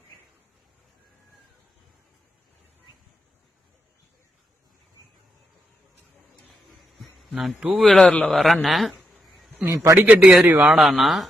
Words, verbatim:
நான் டூ வீலர்ல வரேன்னு நீ படிக்கட்டு ஏறி வாடானா